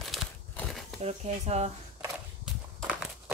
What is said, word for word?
이렇게 해서